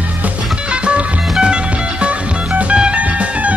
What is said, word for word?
(no speech)